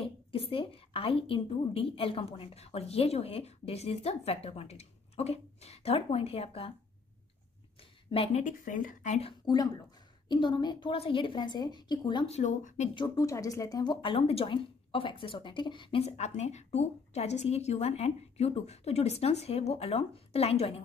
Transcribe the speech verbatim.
किससे आई into D L component, और ये जो है this is the vector quantity. Okay, third point है आपका magnetic field and coulomb law. इन दोनों में थोड़ा सा ये डिफरेंस है कि कूलम्ब्स लॉ में जो टू चार्जेस लेते हैं वो along the join of axis होते हैं, ठीक है। मीन्स आपने टू चार्जेस लिए Q one and Q to, तो जो डिस्टेंस है वो अलोंग द लाइन जॉइनिंग